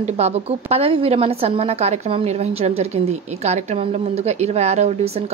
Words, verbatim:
బాబుకు పదవి విరమణ సన్మాన కార్యక్రమం నిర్వహించడం జరిగింది. ఈ కార్యక్రమంలో ముందుగా ఇరవై ఆరవ డివిజన్